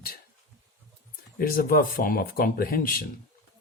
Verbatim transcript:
It is a verb form of comprehension.